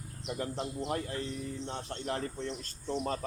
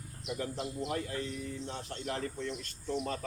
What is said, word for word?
kagandang buhay ay nasa ilalim po yung stomata